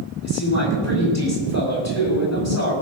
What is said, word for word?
You seem like a pretty decent fellow, too, and I'm sorry.